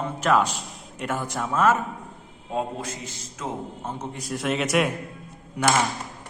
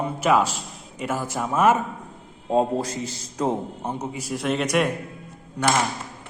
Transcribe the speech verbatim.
পঞ্চাশ, এটা হচ্ছে আমার অবশিষ্ট। অঙ্ক কি শেষ হয়ে গেছে? না,